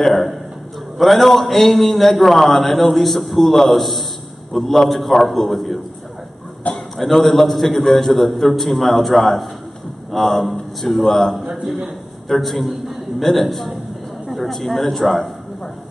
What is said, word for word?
there. But I know Amy Negron, I know Lisa Poulos would love to carpool with you. I know they'd love to take advantage of the thirteen mile drive um, to uh, thirteen minute, thirteen minute drive.